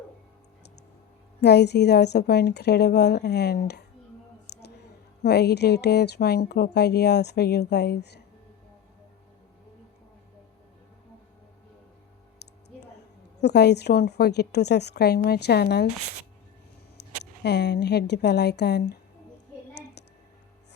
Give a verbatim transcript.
Guys, he's are super incredible, and very latest Minecraft ideas for you guys. So guys, don't forget to subscribe my channel and hit the bell icon